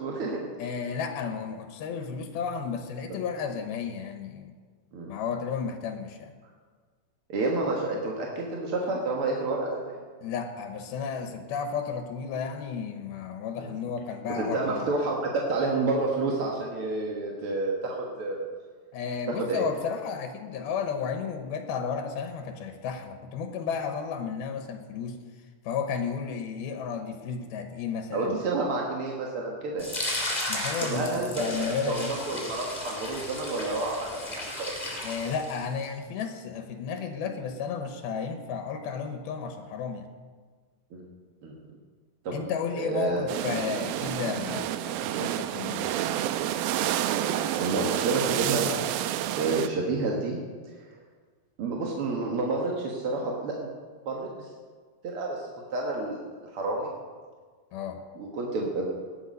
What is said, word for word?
آه لا انا ما كنت سايب الفلوس طبعا، بس لقيت الورقه زي ما هي يعني. ما مم. هو تقريبا ما اهتمش يعني. يا اما ما ش... انت متأكد انه شافها طالما لقيت الورقة زي ما هي؟ لا بس انا سبتها فتره طويله يعني، ما واضح ان هو كان بقى وسبتها قضى. مفتوحة وكتبت عليها من بره فلوس عشان ي... ت... تاخد آه تاخد بص هو ايه؟ بصراحه اكيد اه لو عينه جت على ورقه صحيح ما كانش هيفتحها، كنت ممكن بقى اطلع منها مثلا فلوس، فهو كان يقول لي يقرا دي فلوس بتاعت ايه او مثلا. تسيبها مع جنيه مثلا كده يعني. ما هو طب هل بالظبط انت يعني ما انت هي دي. وصلت وصرفت عن مرور الزمن ولا راح على نفس الطريقة؟ آه لا انا يعني في ناس في دماغي دلوقتي، بس انا مش هينفع القي عليهم التهم عشان حرام يعني. مم. مم. انت طب قول لي ايه موقف آه، آه كده المواقف اللي انا فاكرها آه، شبيهة دي. بص م- ما مرتش الصراحة، لا مريت بسرقة بس كنت أنا الحرامي. اه وكنت